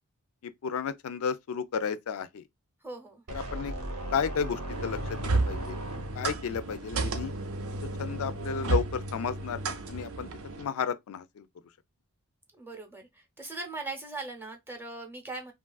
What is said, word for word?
की पुराणा छंद सुरू करायचा आहे, हो, हो. तर आपण एक काय काय गोष्टीचं लक्ष दिलं पाहिजे, काय केलं पाहिजे जेणे तो छंद आपल्याला लवकर समजणार नाही आणि आपण त्याच्यात महारत पण हासिल करू शकतो. बरोबर. तसं जर म्हणायचं झालं ना, तर अ, मी काय म्हण